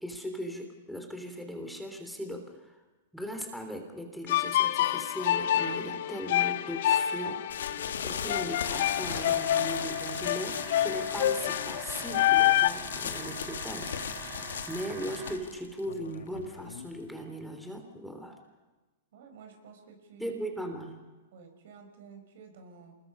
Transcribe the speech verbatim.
et ce que je, lorsque je fais des recherches aussi. Donc, grâce avec l'intelligence artificielle, il y a tellement d'options, tellement de façons de mais ce n'est pas aussi facile que le total. Mais lorsque tu trouves une bonne façon de gagner l'argent, voilà. Ouais, moi je pense que tu... Débrouille pas mal. Ouais, tu es, tu es dans...